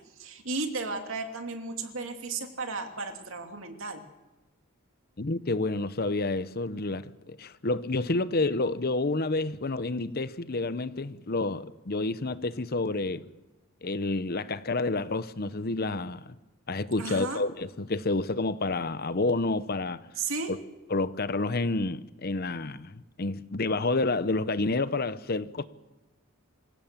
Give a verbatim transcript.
y te va a traer también muchos beneficios para, para tu trabajo mental. Mm, qué bueno, no sabía eso. La- lo- yo sí lo que, lo- yo una vez, bueno, en mi tesis legalmente, lo, yo hice una tesis sobre el- la cáscara del arroz. No sé si la has escuchado Ajá, sobre eso, que se usa como para abono, para col- sí, colocarlos en, en la, en- debajo de, la, de los gallineros para hacer cosas.